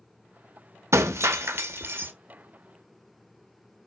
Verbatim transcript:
(no speech)